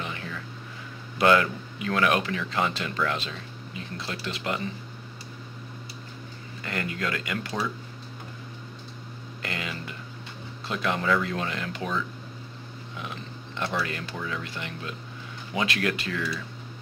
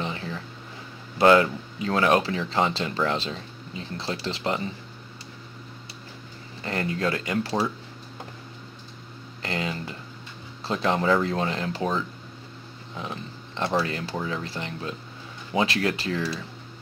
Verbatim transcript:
on here. But you want to open your content browser. You can click this button and you go to import and click on whatever you want to import. Um, I've already imported everything, but once you get to your